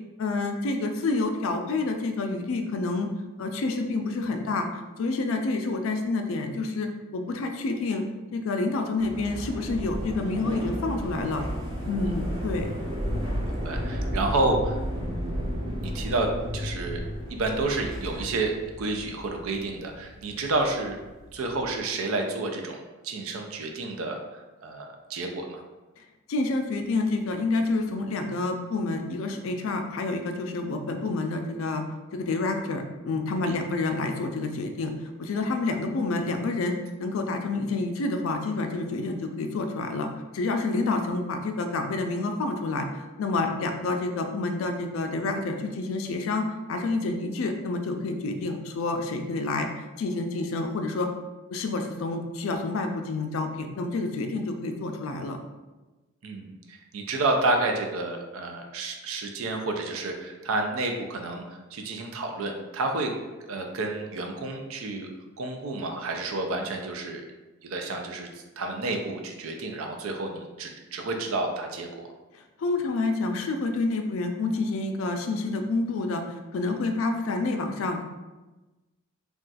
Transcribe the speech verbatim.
呃，这个自由调配的这个余地可能，呃，确实并不是很大。所以现在这也是我担心的点，就是我不太确定这个领导层那边是不是有这个名额已经放出来了。嗯，对。明白。然后你提到就是一般都是有一些规矩或者规定的，你知道是最后是谁来做这种晋升决定的呃结果吗？晋升决定这个应该就是从两个部门，一个是 H R，还有一个就是我本部门的这个这个 director，嗯，他们两个人来做这个决定。我觉得他们两个部门两个人能够达成意见一致的话，基本上这个决定就可以做出来了。只要是领导层把这个岗位的名额放出来，那么两个这个部门的这个 director 去进行协商，达成意见一致，那么就可以决定说谁可以来进行晋升，或者说是否是从需要从外部进行招聘，那么这个决定就可以做出来了。嗯，你知道大概这个呃时时间，或者就是他内部可能去进行讨论，他会呃跟员工去公布吗？还是说完全就是有点像就是他们内部去决定，然后最后你只只会知道大结果？通常来讲是会对内部员工进行一个信息的公布的，可能会发布在内网上，